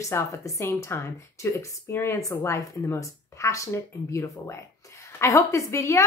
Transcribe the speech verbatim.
yourself at the same time to experience life in the most passionate and beautiful way. I hope this video